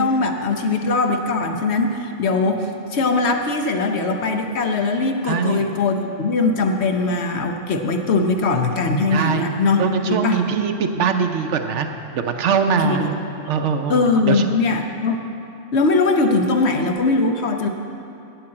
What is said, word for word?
ต้องแบบเอาชีวิตรอดไว้ก่อนฉะนั้นเดี๋ยวเชลมารับพี่เสร็จแล้วเดี๋ยวเราไปด้วยกันเลยแล้วรีบโกโกยโกนไม่จำเป็นมาเอาเก็บไว้ตุนไว้ก่อนละกันให้นะเนาะในช่วงนี้พี่ปิดบ้านดีๆก่อนนะเดี๋ยวมันเข้ามาเออเออเดี๋ยวเนี่ยเราไม่รู้ว่าอยู่ถึงตรงไหนเราก็ไม่รู้พอจะ